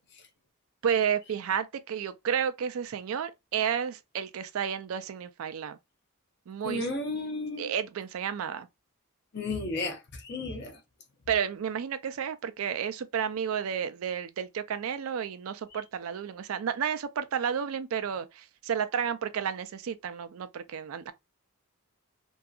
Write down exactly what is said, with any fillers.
Pues fíjate que yo creo que ese señor es el que está yendo a Signify Lab. Muy... Mm, Edwin se llamaba. Ni idea, ni idea. Pero me imagino que sea porque es súper amigo de, de, del tío Canelo y no soporta la Dublin. O sea, na, nadie soporta la Dublin, pero se la tragan porque la necesitan, no, no porque anda.